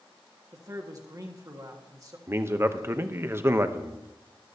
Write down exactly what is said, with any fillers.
The third was green throughout. And so means that opportunity has been lacking.